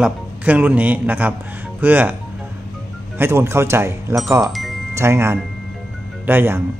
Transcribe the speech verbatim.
สำหรับเครื่องรุ่นนี้นะครับเพื่อให้ทุกคนเข้าใจแล้วก็ใช้งานได้อย่าง